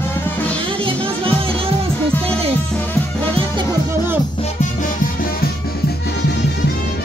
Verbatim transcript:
Nadie más va a bailar más que ustedes. Levante, por favor.